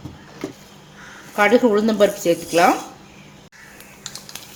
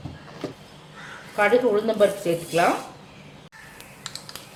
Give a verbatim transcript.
கடுகு உளுந்தம்பருப்பு சேர்த்துக்கலாம்.